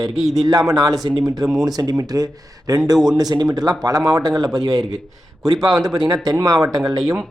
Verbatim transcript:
இருக்குது. இது இல்லாமல் நாலு சென்டிமீட்ரு மூணு சென்டிமீட்ரு ரெண்டு ஒன்று சென்டிமீட்டர்லாம் பல மாவட்டங்களில் பதிவாயிருக்கு. குறிப்பாக வந்து பார்த்திங்கன்னா தென் மாவட்டங்கள்லையும்